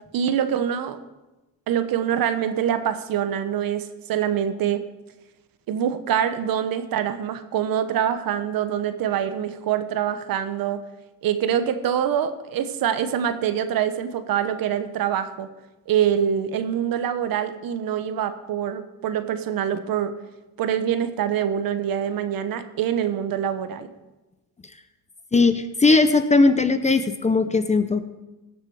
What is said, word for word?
y lo que uno, lo que uno realmente le apasiona, no es solamente buscar dónde estarás más cómodo trabajando, dónde te va a ir mejor trabajando. Eh, creo que todo esa, esa materia otra vez se enfocaba en lo que era el trabajo, el, el mundo laboral, y no iba por, por lo personal o por, por el bienestar de uno el día de mañana en el mundo laboral. Sí, sí, exactamente lo que dices, como que se enfocó